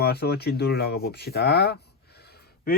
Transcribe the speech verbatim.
와서 진도를 나가 봅시다.